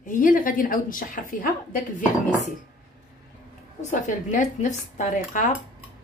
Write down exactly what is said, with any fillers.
هي اللي غادي نعاود نشحر فيها داك الفيغميسيل. وصافي البنات نفس الطريقه